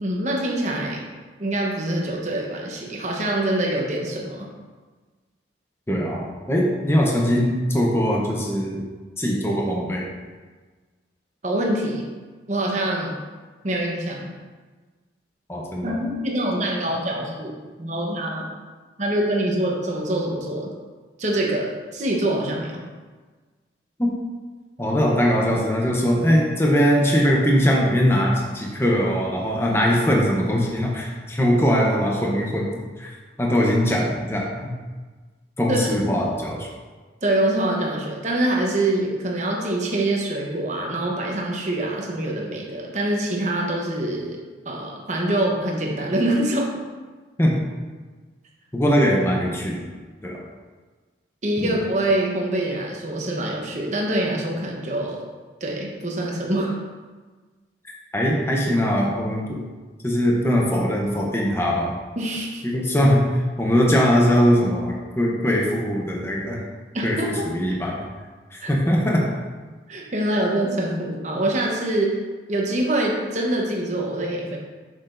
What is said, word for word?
嗯，那听起来应该不是酒醉的关系，好像真的有点什么。对啊，哎，你有曾经做过就是自己做过烘焙？好问题，我好像没有印象。哦，真的哦。是那种蛋糕教室，然后他他就跟你说怎么做怎么做，就这个自己做好像没有。哦，那种蛋糕教师，他就说，哎，这边去那个冰箱里面拿几几克哦，然后啊拿一份什么东西，然后全部过来，把它混一混，他都已经讲了这样公对式化的教学。对，用超这样学，但是还是可能要自己切一些水果啊，然后摆上去啊，什么有的没的，但是其他都是呃，反正就很简单的那种。不过那个也蛮有趣的，对吧？以一个不嗯，会烘焙的人来说是蛮有趣的，但对你来说可能就对不算什么。还还行啊，我们不就是不能否认否定他嘛。因为虽然我们都叫他叫做什么贵贵妇的那个贵妇厨艺班。原来有这个称呼啊！我下次有机会真的自己做，我再给你分享。